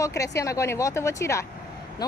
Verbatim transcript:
Crescendo agora em volta, eu vou tirar. Não